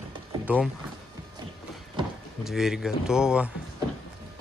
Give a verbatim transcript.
дом. Дверь готова.